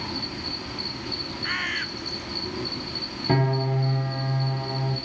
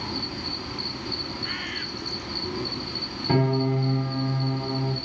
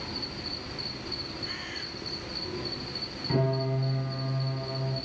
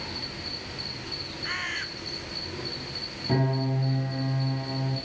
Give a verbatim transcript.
(no speech)